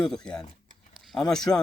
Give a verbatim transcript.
yani. Ama şu an